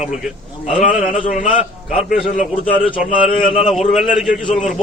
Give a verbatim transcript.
நம்மளுக்கு அதனால நான் என்ன சொல்றேன்னா கார்பரேஷன்ல கொடுத்தாரு சொன்னாரு அதனால ஒரு வெள்ளை அறிக்கை வைக்க சொல்லுங்க.